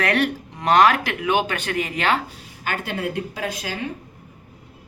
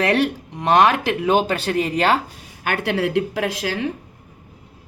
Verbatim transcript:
Well marked low pressure area. அடுத்து என்னது depression,